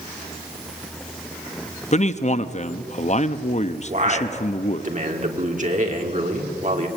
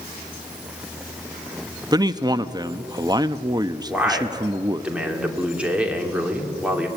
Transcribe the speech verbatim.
Beneath one of them, a line of warriors issued from the wood. Demanded a blue jay angrily, while the